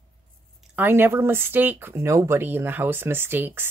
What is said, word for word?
I never mistake, nobody in the house mistakes